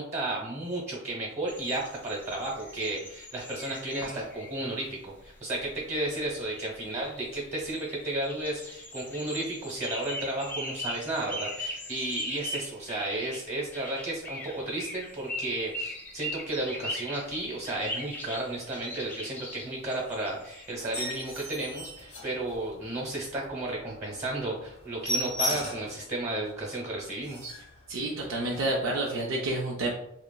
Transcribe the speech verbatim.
nota mucho que mejor y apta para el trabajo que las personas que vienen hasta con un honorífico. O sea, ¿qué te quiere decir eso? De que al final, ¿de qué te sirve que te gradúes con un honorífico si a la hora del trabajo no sabes nada, ¿verdad? Y, y es eso, o sea, es, es la verdad que es un poco triste porque siento que la educación aquí, o sea, es muy cara, honestamente, yo siento que es muy cara para el salario mínimo que tenemos, pero no se está como recompensando lo que uno paga con el sistema de educación que recibimos. Sí, totalmente de acuerdo, fíjate que es un tema